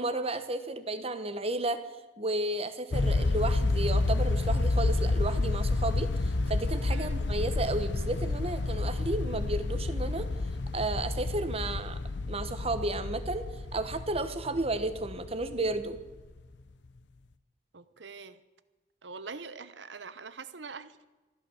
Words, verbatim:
مرة بقى أسافر بعيد عن العيلة وأسافر لوحدي، يعتبر مش لوحدي خالص، لأ لوحدي مع صحابي. فدي كانت حاجة مميزة قوي، بالذات ان انا كانوا اهلي ما بيرضوش ان انا آه، اسافر مع مع صحابي عامة، او حتى لو صحابي وعيلتهم ما كانوش بيرضوا. اوكي. والله إح- انا انا حاسه ان اهلي